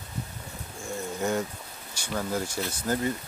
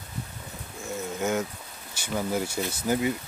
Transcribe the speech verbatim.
Evet, çimenler içerisinde bir